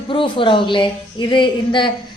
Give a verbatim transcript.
Proof வரும் அவங்களே. இது இந்த